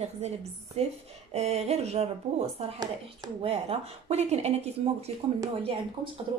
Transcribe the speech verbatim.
غزاله بزاف، آه غير جربوه صراحه رائحته واعره. ولكن انا كيف ما قلت لكم النوع اللي عندكم تقدروا